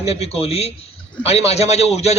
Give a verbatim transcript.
पिकवली आणि माझ्या माझ्या ऊर्जा